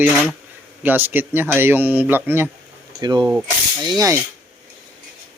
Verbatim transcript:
yung ano, gasket niya ay yung block niya, pero maingay.